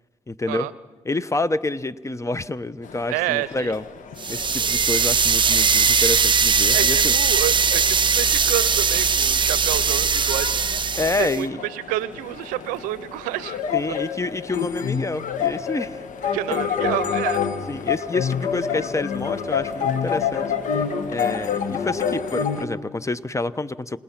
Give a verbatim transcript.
Entendeu? Uhum. Ele fala daquele jeito que eles mostram mesmo. Então eu acho é, muito sim. legal. Esse tipo de coisa eu acho muito, muito, muito interessante de ver. É, e, assim, tipo, é, é tipo mexicano também, com chapéuzão e bigode. É, tem muito e... mexicano que usa chapéuzão e bigode. Sim, e que, e que o nome é Miguel. É isso aí. Que o nome é Miguel, é. Sim, esse, e esse tipo de coisa que as séries mostram eu acho muito interessante. É, e foi assim que, por, por exemplo, aconteceu isso com Sherlock Holmes, aconteceu